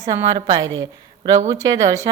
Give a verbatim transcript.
समोर पाहिले. प्रभूचे दर्शन